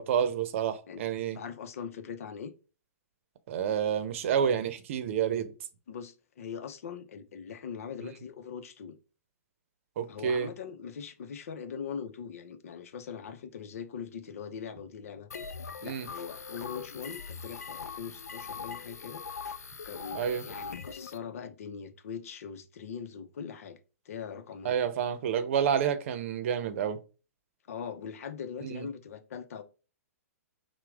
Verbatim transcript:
مقرأتهاش بصراحة أنت يعني. عارف أصلا فكرتها عن إيه؟ آه مش قوي يعني، احكي لي يا ريت. بص، هي أصلا ال- اللي إحنا بنلعبها دلوقتي دي أوفر واتش اتنين. هو اوكي. عامة مفيش مفيش فرق بين واحد و اتنين، يعني يعني مش مثلا عارف أنت، مش زي كول أوف ديوتي اللي هو دي لعبة ودي لعبة. لا، امم. هو اوفر واتش واحد كانت طلعت في ألفين وستاشر باين حاجة كده. كانت ايوه. يعني مكسرة بقى الدنيا، تويتش وستريمز وكل حاجة، هي رقم واحد. ايوه فاهم، الاقبال عليها كان جامد قوي. اه، ولحد دلوقتي العلم امم. بتبقى التالتة.